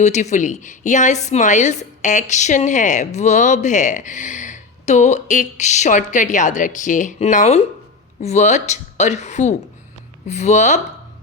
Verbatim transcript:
Beautifully. यहाँ smiles action है, verb है, तो एक शॉर्टकट याद रखिए, नाउन, वर्ड और हु। वर्ब